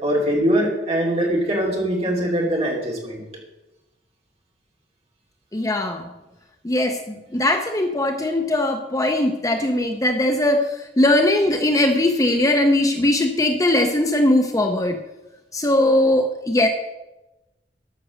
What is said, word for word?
or failure, and it can also, we can say that, then adjustment. Yeah. Yes, that's an important uh, point that you make, that there's a learning in every failure, and we, sh- we should take the lessons and move forward. So, yes.